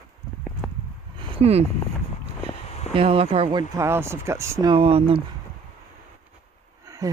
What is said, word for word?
Hmm. Yeah, look, our wood piles have got snow on them.